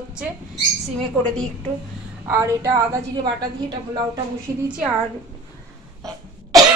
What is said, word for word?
হচ্ছে সিমে করে দিই একটু। আর এটা আদা জিরে বাটা দিয়ে এটা পোলাওটা বসিয়ে দিয়েছি। আর